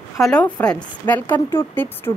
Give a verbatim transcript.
Hello friends, welcome to Tips to